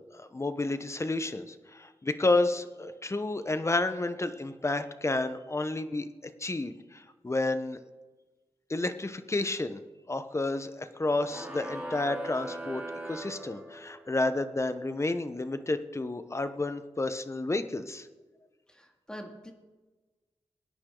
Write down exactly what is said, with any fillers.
mobility solutions because uh, true environmental impact can only be achieved when electrification occurs across the entire transport ecosystem rather than remaining limited to urban personal vehicles. Public